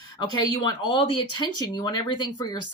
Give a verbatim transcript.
Okay. You want all the attention. You want everything for yourself.